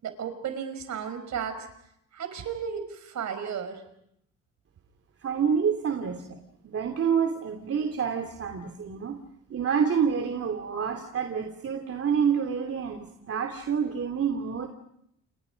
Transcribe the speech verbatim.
The opening soundtracks actually fire. Finally, some respect. Ben ten was every child's fantasy, you know. Imagine wearing a watch that lets you turn into aliens. That sure gave me more.